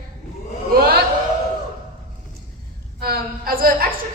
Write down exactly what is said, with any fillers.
What? Um, as an extra